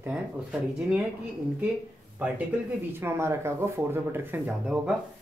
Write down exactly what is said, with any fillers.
हैं। उसका रीज़न ये है कि इनके पार्टिकल के बीच में हमारा क्या होगा, फोर्स ऑफ अट्रैक्शन ज़्यादा होगा,